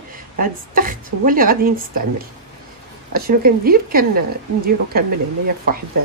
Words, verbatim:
هاد التخت هو اللي غادي نستعمل. اشنو كندير؟ كنديرو كامل هنايا في واحد